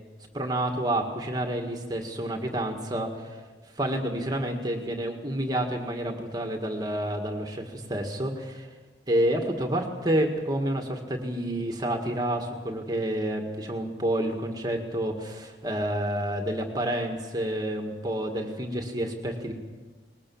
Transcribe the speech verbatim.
spronato a cucinare egli stesso una pietanza, fallendo miseramente, viene umiliato in maniera brutale dal, dallo chef stesso, e appunto parte come una sorta di satira su quello che è, diciamo, un po' il concetto eh, delle apparenze, un po' del fingersi esperti